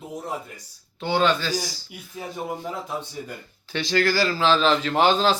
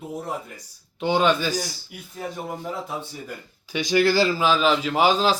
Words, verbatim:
Doğru adres. Doğru adres. İhtiyacı olanlara tavsiye ederim. Teşekkür ederim Nadir abicim. Ağzına